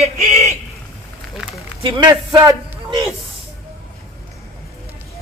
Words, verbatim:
Ti mè sa nis.